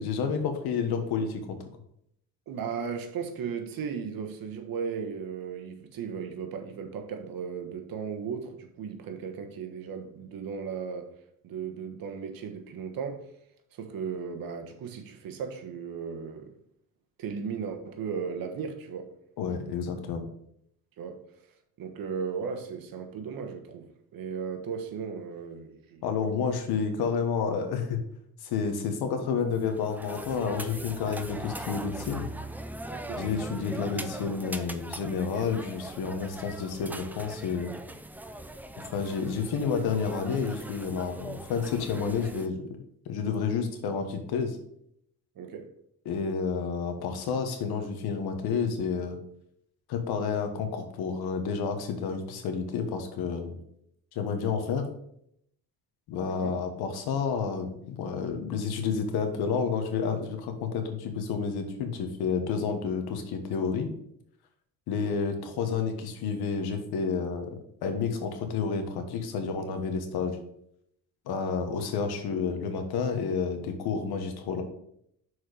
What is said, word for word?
J'ai jamais compris leur politique en tout cas. Bah, je pense que, tu sais, ils doivent se dire, ouais, euh, ils, tu sais, ils veulent, ils veulent pas, ils veulent pas perdre euh, de temps ou autre. Du coup, ils prennent quelqu'un qui est déjà dedans la, de, de- dans le métier depuis longtemps. Sauf que, bah, du coup, si tu fais ça, tu euh, t'élimines un peu euh, l'avenir, tu vois. Ouais, exactement. Tu vois. Donc, euh, voilà, c'est, c'est un peu dommage, je trouve. Et euh, toi, sinon, euh, je- Alors moi, je suis carrément... euh, c'est c'est cent quatre-vingts degrés par rapport à toi. Alors j'ai fait une carrière dans tout ce qui est médecine. J'ai étudié de la médecine euh, générale. Je suis en instance de self-défense et... Enfin, j'ai j'ai fini ma dernière année. Je suis en fin de septième année. Je vais- je devrais juste faire ma petite thèse. ok. Et euh, à part ça, sinon, je vais finir ma thèse et euh, préparer un concours pour euh, déjà accéder à une spécialité parce que j'aimerais bien en faire. Bah, à Mhm. part ça, euh, ouais, les études elles étaient un peu longues, donc je vais, un- je vais te raconter un tout petit peu sur mes études. J'ai fait deux ans de tout ce qui est théorie. Les trois années qui suivaient, j'ai fait euh, un mix entre théorie et pratique, c'est-à-dire on avait des stages euh, au C H U le matin et euh, des cours magistraux